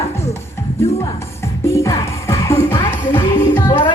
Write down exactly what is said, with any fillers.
Satu, dua, tiga, empat, lima.